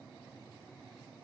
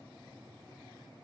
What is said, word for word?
(no speech)